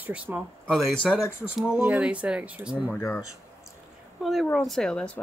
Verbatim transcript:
Extra small. Oh, they said extra small? Yeah, they said extra small. Oh my gosh. Well, they were on sale, that's why.